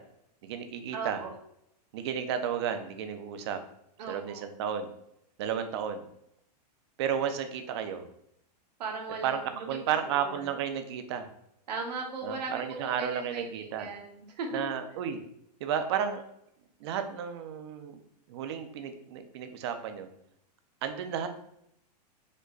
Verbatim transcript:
'Di kayo nagkikita, Oo. hindi kayo nagtatawagan, hindi kayo nag-uusap sa loob ng isang Oo. taon, dalawang taon. Pero once nagkita kayo, Parang eh, parang walang kahapon naging parang kahapon lang kayo nagkita. Tama po, Ah, marami parang po isang araw lang kaming kayo nagkita, kaibigan. na, uy, 'di ba parang lahat ng huling pinag na pinag-usapan niyo, andun lahat.